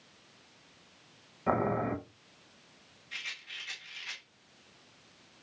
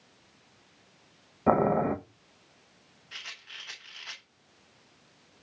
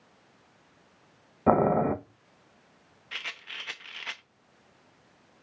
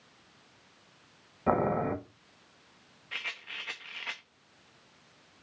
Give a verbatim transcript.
(no speech)